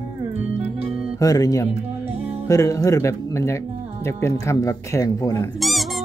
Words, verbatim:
เฮ้อหรือเยี่ยมเฮ้อเฮ้อแบบมันอยากอยากเป็นคำแบบแข็งพวกน่ะ